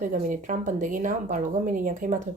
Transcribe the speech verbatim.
ꯒ minute ꯇꯔꯥꯃꯥꯄꯟꯗꯒꯤꯅ ꯕꯥꯔꯣꯒ minute ꯌꯥꯡꯈꯩ ꯃꯥꯊꯣꯏ